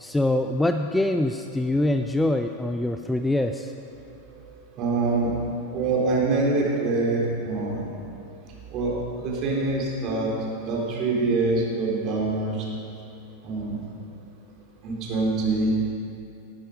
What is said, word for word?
So, what games do you enjoy on your three D S? Um, well, I mainly play. Um, well, the thing is that that three D S got damaged um, in twenty.